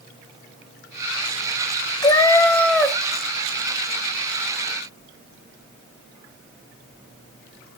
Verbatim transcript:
(no speech)